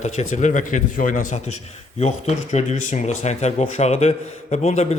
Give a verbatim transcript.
keçirilir və kredit yoyu ilə satış yoxdur. Gördüyünüz kimi burada sanitar qovşağıdır və bunu da